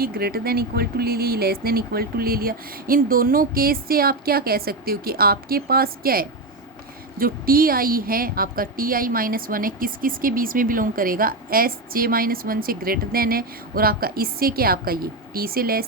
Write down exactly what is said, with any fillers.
Greater than equal to ले लिया, less than equal to ले लिया। इन दोनों केस से आप क्या कह सकते हो कि आपके पास क्या है, जो टी आई है आपका टी आई माइनस वन है, किस किस के बीच में बिलोंग करेगा, एस जे माइनस वन से ग्रेटर देन है, और आपका इससे क्या आपका ये टी से लेस